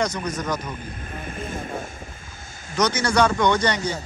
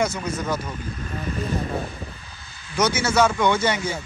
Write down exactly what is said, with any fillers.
पैसों की ज़रूरत होगी? दो तीन हज़ार रुपये हो जाएंगे।